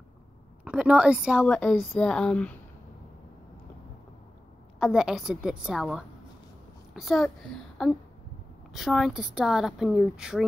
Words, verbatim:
but not as sour as the um, other acid that's sour. So I'm trying to start up a new trend